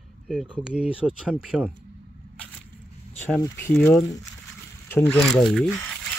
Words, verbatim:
거기서 챔피언 챔피언 전정가위